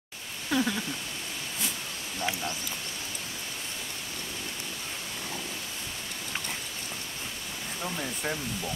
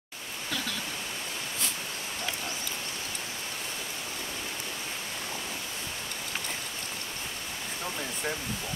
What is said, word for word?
Nanas. Ito may sembo.